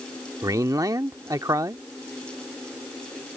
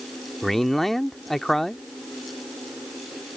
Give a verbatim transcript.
Greenland? I cried.